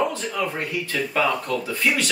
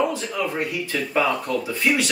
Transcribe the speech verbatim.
overheated bar called the fuser.